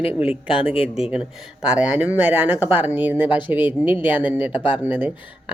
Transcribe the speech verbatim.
വിളിക്കാമെന്ന് കരുതിയിരിക്കണം. പറയാനും വരാനൊക്കെ പറഞ്ഞിരുന്നു, പക്ഷെ വരുന്നില്ല എന്ന് തന്നെ കേട്ടോ പറഞ്ഞത്.